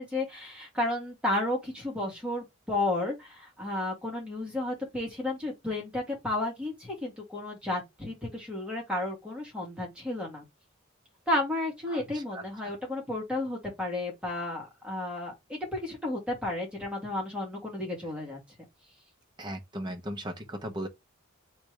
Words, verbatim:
যে কারণ তারও কিছু বছর পর আ কোন নিউজে হয়তো পেয়েছিলাম যে ওই প্লেনটাকে পাওয়া গিয়েছে কিন্তু কোন যাত্রী থেকে শুরু করে কারোর কোন সন্ধান ছিল না। তো আমার অ্যাকচুয়ালি এটাই আচ্ছা, মনে হয় আচ্ছা। ওটা কোন পোর্টাল হতে পারে বা আ এই টাইপের কিছু একটা হতে পারে যেটার মাধ্যমে মানুষ অন্য কোন দিকে চলে যাচ্ছে। একদম, একদম সঠিক কথা বলে